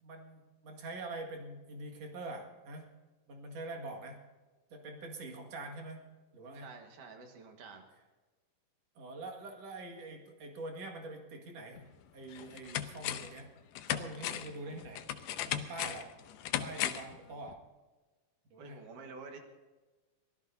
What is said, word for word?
มันมันใช้อะไรเป็นอินดิเคเตอร์อะนะมันมันใช้อะไรบอกนะจะเป็นเป็นสีของจานใช่ไหมหรือว่าไงใช่ใช่เป็นสิ่งของจานอ๋อแล้วแล้วแล้วไอไอไอตัวเนี้ยมันจะไปติดที่ไหนไอไอข้อมูลตัวเนี้ยข้อมูลนี้จะดูได้ที่ไหนป้ายป้ายวางบนโต๊ะหรือว่าไงผมก็ไม่รู้ดิ